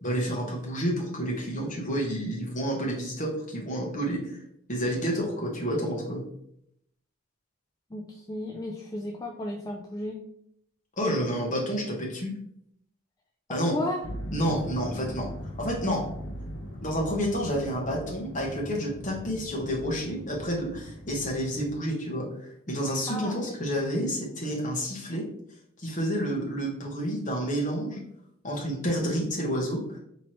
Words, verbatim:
Bah, les faire un peu bouger pour que les clients, tu vois, ils, ils voient un peu les visiteurs pour qu'ils voient un peu les, les alligators, quoi, tu vois, t'en penses quoi? Ok, mais tu faisais quoi pour les faire bouger? Oh, j'avais un bâton, je tapais dessus. Ah non, Quoi? non, non, en fait, non. En fait, non. Dans un premier temps, j'avais un bâton avec lequel je tapais sur des rochers après de... et ça les faisait bouger, tu vois. Mais dans un second temps, Ah, ce que j'avais, c'était un sifflet qui faisait le, le bruit d'un mélange entre une perdrix, c'est l'oiseau,